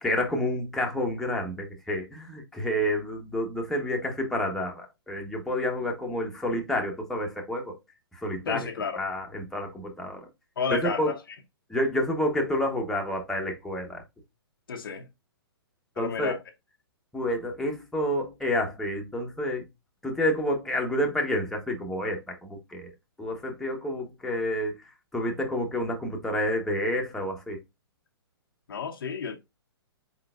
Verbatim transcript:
que era como un cajón grande que, que no, no servía casi para nada. Eh, yo podía jugar como el solitario, tú sabes ese juego, solitario, sí, sí, claro. ah, en toda la computadora. O de yo, carta, supongo, sí. yo, yo supongo que tú lo has jugado hasta en la escuela. Sí, sí. Entonces, bueno, eso es así. Entonces, tú tienes como que alguna experiencia así como esta, como que tú has sentido como que tuviste como que una computadora de esa o así. No, sí, yo